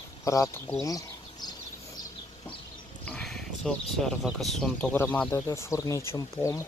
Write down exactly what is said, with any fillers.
Prat gum. So observa că sunt o grămadă de furnici în pom.